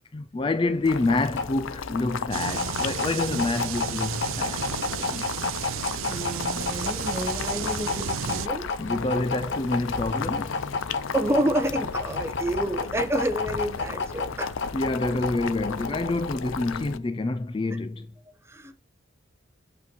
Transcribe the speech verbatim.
Why did the math book look sad? Why, why does the math book look sad? Mm, I don't know. Why does it look sad? Because it has too many problems? Oh my god, you. That was a very bad joke. Yeah, that was very bad. Because I don't know these machines, they cannot create it.